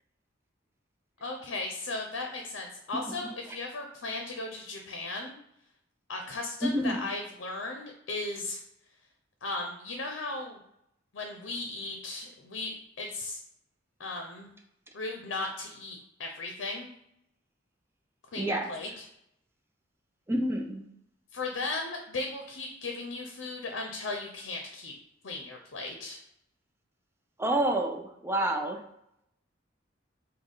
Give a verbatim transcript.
Okay, so that makes sense. Also, if you ever plan to go to Japan, a custom that Mhm. I've learned is, um, you know how when we eat, we it's um rude not to eat everything, clean your Yes. plate. Mhm. For them, they will keep giving you food until you can't keep clean your plate. Oh, wow.